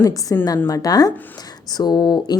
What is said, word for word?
ఇచ్చిందనమాట. So